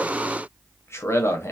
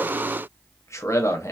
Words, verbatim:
Tread on him.